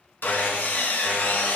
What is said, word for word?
(no speech)